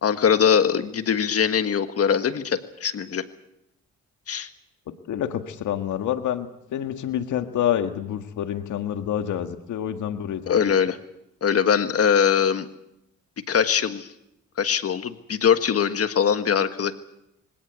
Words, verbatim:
Ankara'da gidebileceğin en iyi okul herhalde Bilkent düşününce. Öyle kapıştıranlar var. Ben benim için Bilkent daha iyiydi. Bursları, imkanları daha cazipti. O yüzden burayı Öyle tercih öyle. ettim. Öyle ben eee, birkaç yıl kaç yıl oldu? Bir dört yıl önce falan bir arkadaş